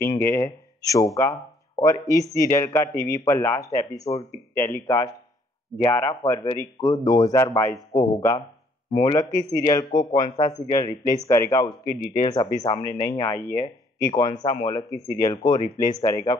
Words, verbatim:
Acting है show का। और इस सीरियल का टीवी पर लास्ट एपिसोड टेलीकास्ट ग्यारह फरवरी को दो हज़ार बाईस को होगा। मोलक्की सीरियल को कौन सा सीरियल रिप्लेस करेगा उसकी डिटेल्स अभी सामने नहीं आई है कि कौन सा मोलक्की सीरियल को रिप्लेस करेगा।